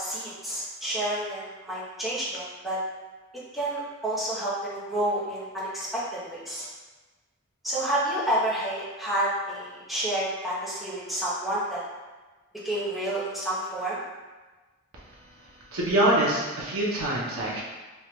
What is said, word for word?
seeds, sharing them might change them, but it can also help them grow in unexpected ways. So, have you ever ha- had a shared fantasy with someone that became real in some form? To be honest, a few times actually.